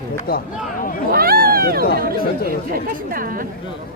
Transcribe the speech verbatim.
됐다. 됐다. 잘 타신다.